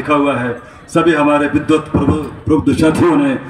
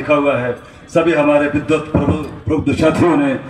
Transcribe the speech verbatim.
लिखा हुआ है। सभी हमारे विद्वत प्रबुद्ध साथियों ने